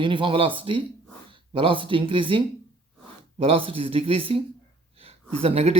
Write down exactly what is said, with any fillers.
uniform velocity, velocity increasing, velocity is decreasing. This is a negative